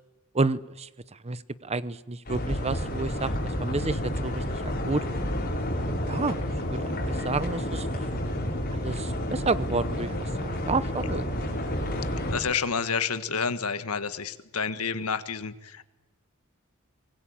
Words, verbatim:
Und ich würde sagen, es gibt eigentlich nicht wirklich was, wo ich sage, das vermisse ich jetzt so richtig akut. Ja, ich würde eigentlich sagen, es ist alles besser geworden, würde ich fast sagen. Ja, schon irgendwie. Das ist ja schon mal sehr schön zu hören, sage ich mal, dass sich dein Leben nach diesem